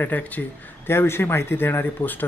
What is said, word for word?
अटॅकची त्याविषयी माहिती देणारी पोस्टर